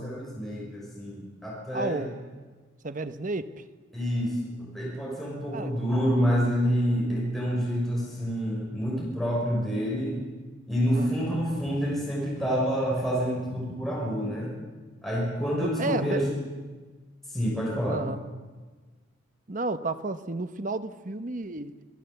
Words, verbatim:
ser o Snape, assim. Ah, Até o Severo Snape? isso. Ele pode ser um pouco Cara, duro, mas ele, ele tem um jeito, assim, muito próprio dele. E no fundo, no fundo, ele sempre estava fazendo tudo por amor, né? Aí quando eu é, descobri as... até. Sim, pode falar. Ah, não, tá falando assim, no final do filme.